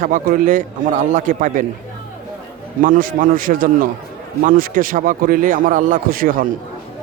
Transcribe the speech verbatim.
সেবা করিলে আমার আল্লাহকে পাবেন। মানুষ মানুষের জন্য, মানুষকে সেবা করিলে আমার আল্লাহ খুশি হন।